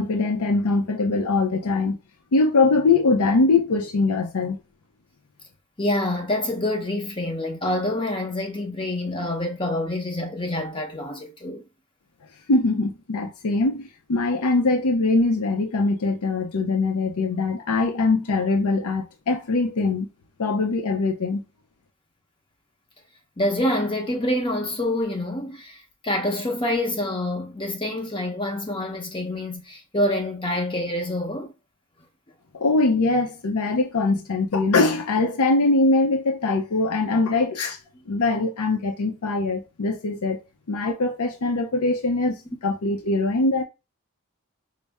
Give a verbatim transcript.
confident and comfortable all the time, you probably wouldn't be pushing yourself. Yeah, that's a good reframe. Like, although my anxiety brain uh, will probably reject, reject that logic too. That same. My anxiety brain is very committed uh, to the narrative that I am terrible at everything, probably everything. Does your anxiety brain also, you know, catastrophize uh, these things like one small mistake means your entire career is over? Oh, yes, very constantly. You know, I'll send an email with a typo and I'm like, well, I'm getting fired. This is it. My professional reputation is completely ruined. That